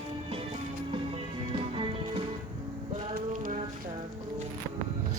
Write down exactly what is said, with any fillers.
(no speech)